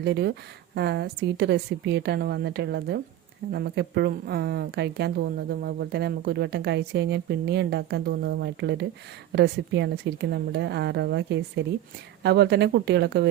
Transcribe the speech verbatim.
നല്ലൊരു sweet recipe ആയിട്ടാണ് വന്നിട്ടുള്ളത്. നമുക്കെപ്പോഴും കഴിക്കാൻ തോന്നുന്നതും അതുപോലെ തന്നെ നമുക്ക് ഒരു വട്ടം കഴിച്ചു കഴിഞ്ഞാൽ പിന്നെയും ഉണ്ടാക്കാൻ തോന്നുന്നതുമായിട്ടുള്ളൊരു റെസിപ്പിയാണ് ശരിക്കും നമ്മുടെ റവ കേസരി. അതുപോലെ തന്നെ കുട്ടികളൊക്കെ